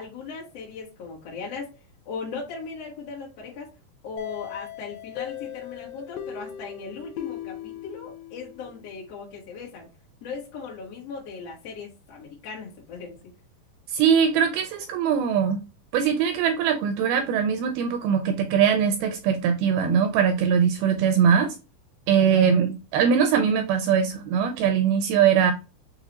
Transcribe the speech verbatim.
algunas series como coreanas o no terminan juntas las parejas o hasta el final sí terminan juntos, pero hasta en el último capítulo es donde como que se besan. No es como lo mismo de las series americanas, se puede decir. Sí, creo que eso es como, pues sí, tiene que ver con la cultura, pero al mismo tiempo como que te crean esta expectativa, ¿no? Para que lo disfrutes más. Eh, al menos a mí me pasó eso, ¿no? Que al inicio era,